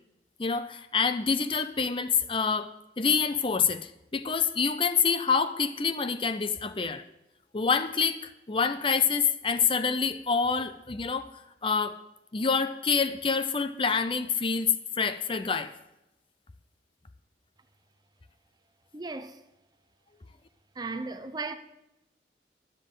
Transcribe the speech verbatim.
you know and digital payments uh, reinforce it, because you can see how quickly money can disappear. One click, one crisis, and suddenly all you know uh, your care- careful planning feels fra- fragile. Yes, and while